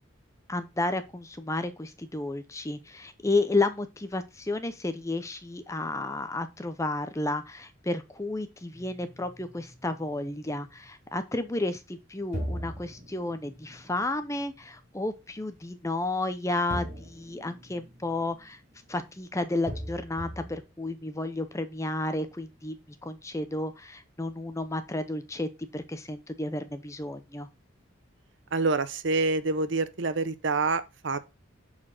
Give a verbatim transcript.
Andare a consumare questi dolci e la motivazione se riesci a a trovarla, per cui ti viene proprio questa voglia, attribuiresti più una questione di fame o più di noia, di anche un po' fatica della giornata per cui mi voglio premiare, quindi mi concedo non uno ma tre dolcetti perché sento di averne bisogno? Allora, se devo dirti la verità, fa